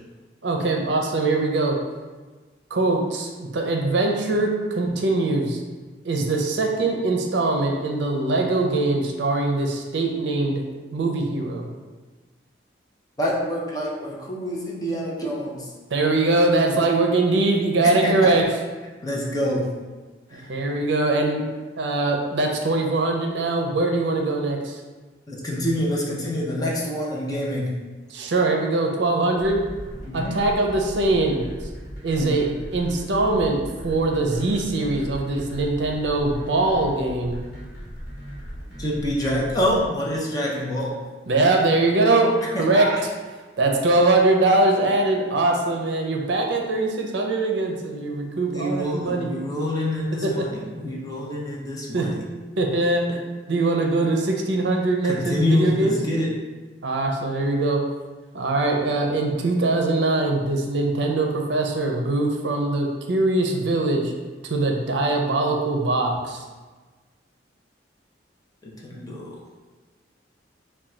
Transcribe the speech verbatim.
Okay, awesome. Here we go. Quotes, The Adventure Continues is the second installment in the LEGO game starring this state-named movie hero. Light work, light work. Who is Indiana Jones? There we go. That's light work indeed. You got it correct. Let's go. Here we go. And uh, that's twenty-four hundred now. Where do you want to go next? Let's continue. Let's continue the next one in gaming. Sure. Here we go. twelve hundred. Attack of the Saiyans is a installment for the Z series of this Nintendo Ball game. Should be Dragon. Oh, what is Dragon Ball? Yeah, there you go. Correct. That's twelve hundred dollars added. Awesome, man. You're back at thirty-six hundred again, so you're recouping more money. We rolling in this money. We rolling in this money. Do you want to go to sixteen hundred next? Continue. Let's get it. Alright, so there you go. Alright, uh, in two thousand nine, this Nintendo professor moved from the Curious Village to the Diabolical Box. Nintendo.